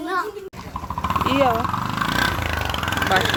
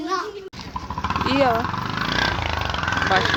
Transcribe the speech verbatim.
İyi ya. Başka